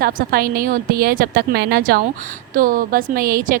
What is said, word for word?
साफ़ सफाई नहीं होती है जब तक मैं ना जाऊँ। तो बस मैं यही चेक